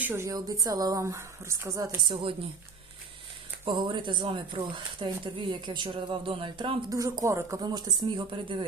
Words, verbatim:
Що ж, я обіцяла вам розказати сьогодні, поговорити з вами про те інтерв'ю, яке вчора давав Дональд Трамп. Дуже коротко, ви можете самі його передивитися.